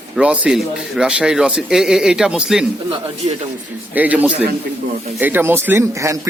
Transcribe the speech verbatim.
Raw silk, Rajshahi raw silk. এইটা মুসলিম, এই যে মুসলিম, এইটা মুসলিম হ্যান্ড